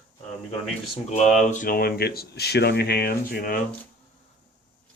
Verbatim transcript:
Um, you're going to need some gloves. You don't want to get shit on your hands, you know.